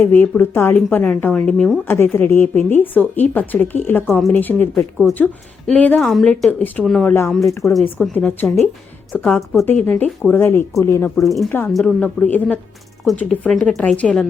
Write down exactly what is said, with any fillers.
వేపుడు తాలింపు అని అంటామండి మేము, అదైతే రెడీ అయిపోయింది. సో ఈ పచ్చడికి ఇలా కాంబినేషన్గా ఇది పెట్టుకోవచ్చు, లేదా ఆమ్లెట్ ఇష్టం ఉన్న వాళ్ళు ఆమ్లెట్ కూడా వేసుకొని తినొచ్చండి. సో కాకపోతే ఏంటంటే కూరగాయలు ఎక్కువ లేనప్పుడు, ఇంట్లో అందరూ ఉన్నప్పుడు ఏదైనా కొంచెం డిఫరెంట్గా ట్రై చేయాలన్న